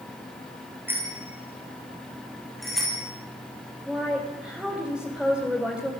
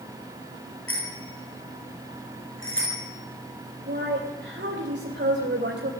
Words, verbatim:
Why, how did you suppose we were going to